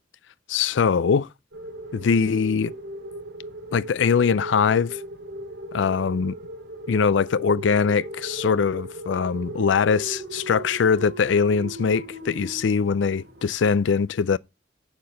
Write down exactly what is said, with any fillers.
So the like the alien hive, um, you know, like the organic sort of um, lattice structure that the aliens make that you see when they descend into the